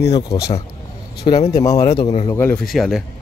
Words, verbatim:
Lindo cosa. Seguramente más barato que en los locales oficiales.